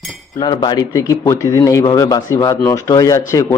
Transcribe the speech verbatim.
আপনার বাড়িতে কি প্রতিদিন এইভাবে বাসি ভাত নষ্ট হয়ে যাচ্ছে?